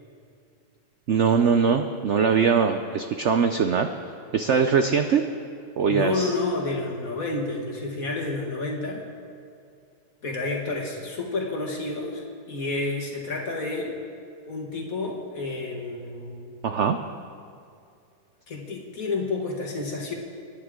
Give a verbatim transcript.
No, no, no, no la había escuchado mencionar. ¿Esta es reciente o ya No, no, es? no, de los noventa, inclusive finales de los noventa, pero hay actores súper conocidos y eh, se trata de un tipo eh, Ajá. que ti- tiene un poco esta sensación